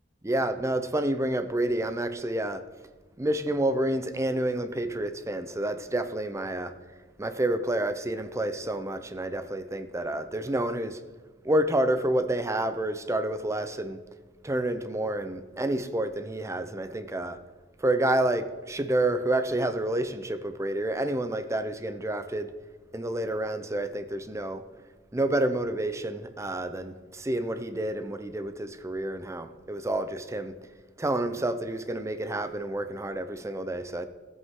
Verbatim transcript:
Yeah, no, it's funny you bring up Brady. I'm actually a Michigan Wolverines and New England Patriots fan, so that's definitely my uh, my favorite player. I've seen him play so much, and I definitely think that uh, there's no one who's worked harder for what they have or has started with less and turned it into more in any sport than he has. And I think uh, for a guy like Shedeur, who actually has a relationship with Brady, or anyone like that who's getting drafted in the later rounds there, I think there's no no better motivation uh, than seeing what he did and what he did with his career and how it was all just him telling himself that he was going to make it happen and working hard every single day. So I